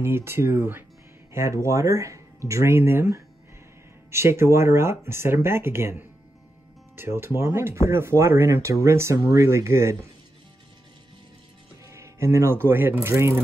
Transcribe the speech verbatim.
Need to add water, drain them, shake the water out, and set them back again till tomorrow morning. I like to put enough water in them to rinse them really good. And then I'll go ahead and drain them.